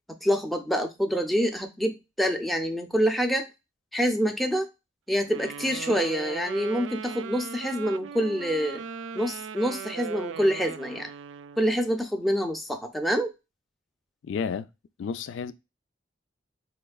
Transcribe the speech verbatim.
هتلخبط بقى الخضرة دي، هتجيب تل يعني من كل حاجة حزمة كده، هي هتبقى كتير شوية، يعني ممكن تاخد نُص حزمة من كل نُص نُص حزمة من كل حزمة يعني، كل حزمة تاخد منها نُصّها، تمام؟ ياه! نُص حزب